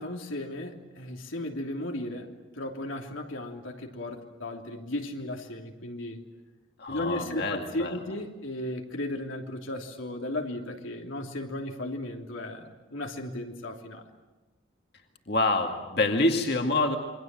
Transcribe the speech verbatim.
Fa un seme, e il seme deve morire, però poi nasce una pianta che porta altri diecimila semi, quindi bisogna Oh, essere bello, bello. pazienti e credere nel processo della vita che non sempre ogni fallimento è una sentenza finale. Wow, bellissimo modo